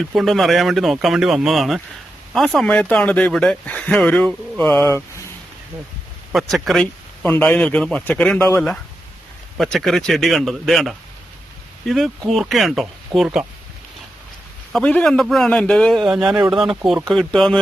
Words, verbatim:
ഇരിപ്പുണ്ടോന്ന് അറിയാൻ വേണ്ടി നോക്കാൻ വേണ്ടി വന്നതാണ്. ആ സമയത്താണ് ഇത് ഇവിടെ ഒരു പച്ചക്കറി ഉണ്ടായി നിൽക്കുന്നത്. പച്ചക്കറി ഉണ്ടാവുമല്ല, പച്ചക്കറി ചെടി കണ്ടത്. ഇത് കണ്ട, ഇത് കൂർക്കയാണ് കേട്ടോ, കൂർക്ക. അപ്പൊ ഇത് കണ്ടപ്പോഴാണ് എന്റെ ഞാൻ എവിടെ നിന്നാണ് കൂർക്ക കിട്ടുക എന്ന്